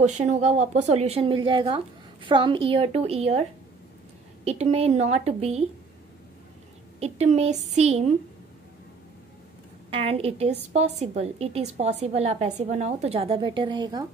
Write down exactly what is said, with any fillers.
Question होगा वो आपको सॉल्यूशन मिल जाएगा। From year two year it may not be, it may seam and it is possible. It is possible आप ऐसे बनाओ तो ज्यादा बेटर रहेगा।